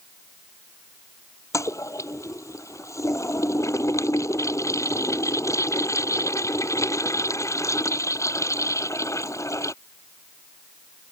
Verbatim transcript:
(no speech)